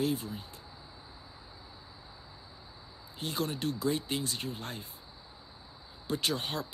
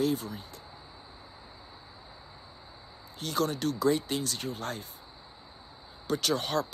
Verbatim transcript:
wavering. He's going to do great things in your life. But your heart